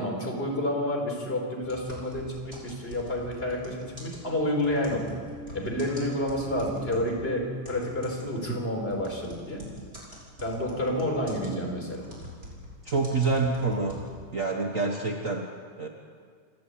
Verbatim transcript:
Tamam, çok uygulama var, bir sürü optimizasyon modeli çıkmış, bir sürü yapay zeka yaklaşımı çıkmış ama uygulayan yok. E birilerinin uygulaması lazım. Teorikle pratik arasında uçurum olmaya başladı diye. Ben doktoramı oradan yürüyeceğim mesela. Çok güzel bir konu. Yani gerçekten